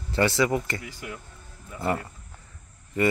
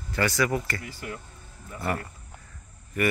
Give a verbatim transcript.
잘 써볼게. 있어요. 어. 그